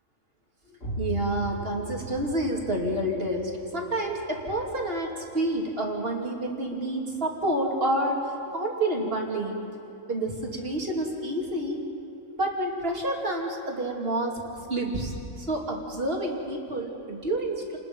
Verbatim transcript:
Yeah, consistency is the real test. Sometimes a person acts sweet uh, only when they need support or confident only when the situation is easy. But when pressure comes, their mask slips. So observing people during stress